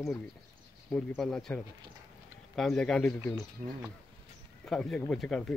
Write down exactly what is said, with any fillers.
मुर्गी मुर्गी पालना अच्छा रहता है, काम जाके अंडे देते हैं, काम जाके बच्चे काटते हैं।